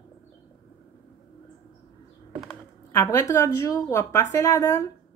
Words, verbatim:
Après trente jours, on va passer la donne.